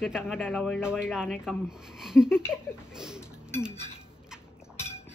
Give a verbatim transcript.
Kita nga dalaway-laway lanay kamo.